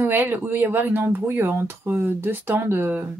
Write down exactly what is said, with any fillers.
Noël où il va y avoir une embrouille entre deux stands